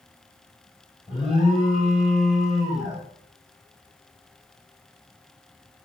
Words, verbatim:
(no speech)